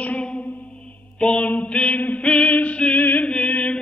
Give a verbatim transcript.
Pont in